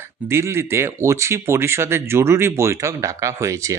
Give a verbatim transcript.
দিল্লিতে ওছি পরিষদের জরুরি বৈঠক ডাকা হয়েছে।